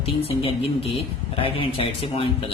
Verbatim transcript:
तीन संख्या गिन के राइट हैंड साइड से पॉइंट लगा।